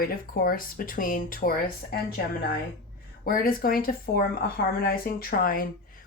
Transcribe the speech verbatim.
of course between Taurus and Gemini, where it is going to form a harmonizing trine